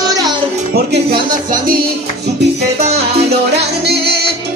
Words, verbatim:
Porque jamás a mí supiste valorarme.